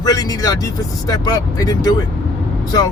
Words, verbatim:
really needed our defense to step up. They didn't do it. So